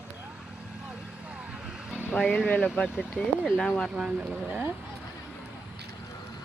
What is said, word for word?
வயல் வேலை பார்த்துட்டு எல்லாம் வர்றாங்க.